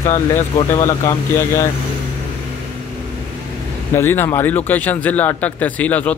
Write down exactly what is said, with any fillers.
का लेस गोटे वाला काम किया गया है। नाज़रीन, हमारी लोकेशन ज़िला अटक, तहसील हज़रत